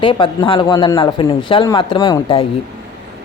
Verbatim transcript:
పద్నాలుగు వందల నలభై నిమిషాలు మాత్రమే ఉంటాయి.